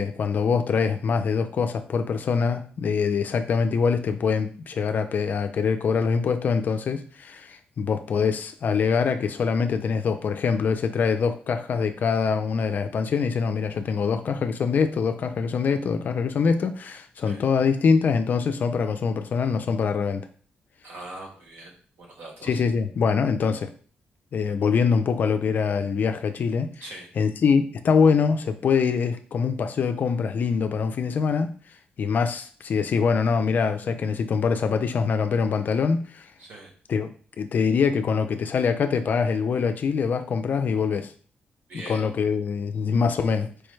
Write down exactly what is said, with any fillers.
Cuando vos traes más de dos cosas por persona de, de exactamente iguales, te pueden llegar a, pe- a querer cobrar los impuestos. Entonces vos podés alegar a que solamente tenés dos. Por ejemplo, él se trae dos cajas de cada una de las expansiones y dice, no, mira, yo tengo dos cajas que son de esto, dos cajas que son de esto, dos cajas que son de esto. Son todas distintas, entonces son para consumo personal, no son para reventa. Ah, muy bien, buenos Sí, sí, datos. sí. Bueno, entonces, eh, volviendo un poco a lo que era el viaje a Chile, Sí, en sí está bueno, se puede ir, es como un paseo de compras lindo para un fin de semana, y más si decís, bueno, no, mira, sabes que necesito un par de zapatillas, una campera, un pantalón, sí. te, te diría que con lo que te sale acá te pagas el vuelo a Chile, vas, compras y volvés, con Bien. lo que, más o menos.